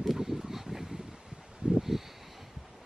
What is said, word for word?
(no speech)